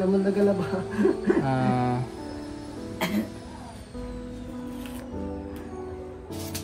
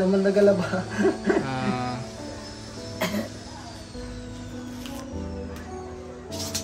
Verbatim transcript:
Naman nagalaba. Ah.